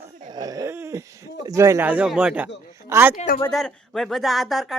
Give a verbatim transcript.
જોઈ લા જો મોઢા આજ તો બધા ભાઈ બધા આધાર કાર્ડ